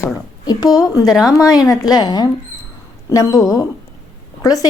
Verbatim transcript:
சொல்கிறோம். இப்போது இந்த ராமாயணத்தில் நம்ம குலசை